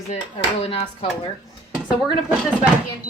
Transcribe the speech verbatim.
it a really nice color. So we're going to put this back in